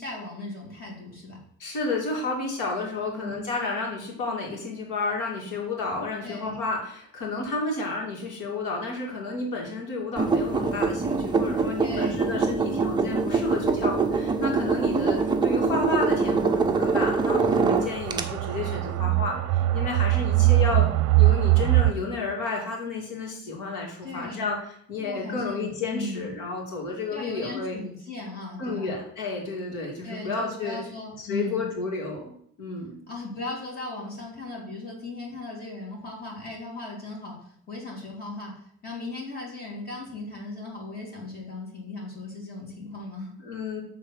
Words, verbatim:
债王那种态度是吧？是的，就好比小的时候，可能家长让你去报哪个兴趣班儿，让你学舞蹈，让你学画对。画，可能他们想让你去学舞蹈，但是可能你本身对舞蹈没有那么大的兴趣，或者说你本身对。的身体条件不适合去跳舞，那可能你的对于画画的天赋可能更大，那我就会建议你就直接选择画画，因为还是一切要由你真正由内而外、发自内心的喜欢来出发，这对，样你也更容易就还是坚持，嗯，然后走的这个路要有一点主也会见哈，对吧？更远。哎，对对对，就是不对，就是不要去要说随波嗯。逐流，嗯。啊，不要说在网上看到，比如说今天看到这个人画画，哎，他画的真好，我也想学画画，然后明天看到这个人钢琴弹得真好，我也想学钢琴，你想说的是这种情况吗？嗯。